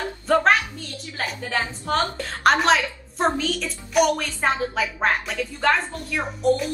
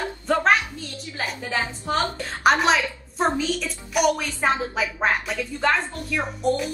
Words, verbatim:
the rap me, and she'd be like, the dance hall. I'm like, for me, it's always sounded like rap. Like, if you guys go hear old